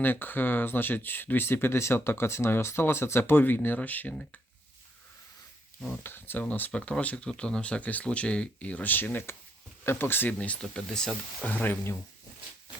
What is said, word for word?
Розчинник, значить, двісті п'ятдесят така ціна і осталася. Це повільний розчинник. От, це у нас спектральчик, тут на всякий случай і розчинник епоксидний сто п'ятдесят гривень.